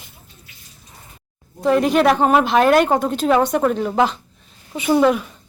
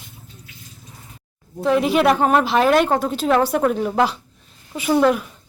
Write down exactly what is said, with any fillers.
তো এদিকে দেখো আমার ভাইরাই কত কিছু ব্যবস্থা করে দিল, বাহ খুব সুন্দর।